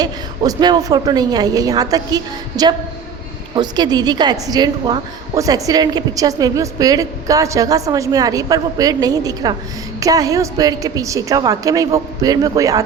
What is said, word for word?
उसमें वो फ़ोटो नहीं आई है। यहाँ तक कि जब उसके दीदी का एक्सीडेंट हुआ, उस एक्सीडेंट के पिक्चर्स में भी उस पेड़ का जगह समझ में आ रही है पर वो पेड़ नहीं दिख रहा। क्या है उस पेड़ के पीछे? क्या वाकई में वो पेड़ में कोई